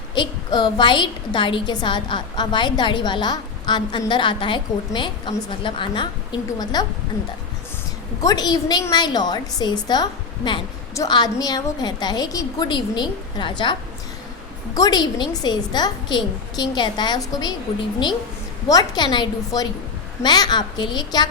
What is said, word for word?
एक वाइट दाढ़ी के साथ, वाइट दाढ़ी वाला आ, अंदर आता है कोर्ट में, कम्स मतलब आना, इनटू मतलब अंदर। Good evening my Lord says the man, जो आदमी है वो कहता है कि good evening Raja. Good evening says the king, king कहता है उसको भी good evening. What can I do for you, मैं आपके लिए क्या